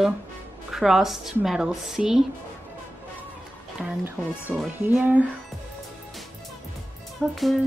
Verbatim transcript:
crossed metal C, and also here. Focus.